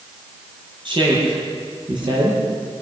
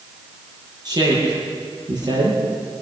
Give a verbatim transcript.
"Shake," he said.